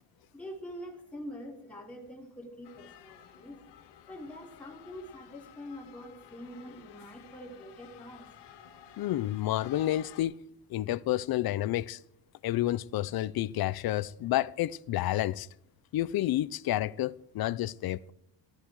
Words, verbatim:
They feel like symbols rather than quirky personalities, but there's something satisfying about seeing them unite for a greater cause. Hmm, Marvel nails the interpersonal dynamics. Everyone's personality clashes, but it's balanced. You feel each character, not just their